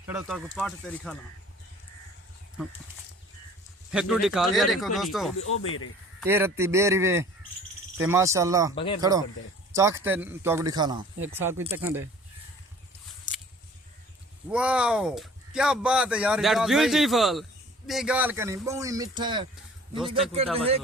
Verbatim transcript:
चलो तो पाठ तेरी खा ला एक रोटी खा ले। देखो दोस्तों ओ मेरे ये रत्ती बेरी वे ते माशाल्लाह खड़ो चख ते तो दिखा ला एक साथ भी चखन दे। वाओ क्या बात है यार, दैट्स ब्यूटीफुल। ये गाल कनी बहुत मीठा है दोस्तों।